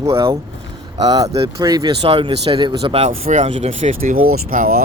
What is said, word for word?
well. Uh, the previous owner said it was about three hundred fifty horsepower.